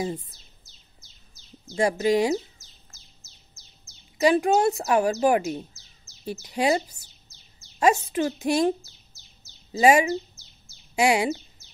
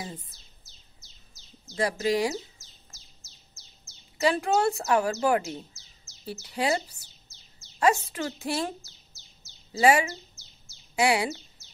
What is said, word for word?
The brain controls our body. It helps us to think, learn, and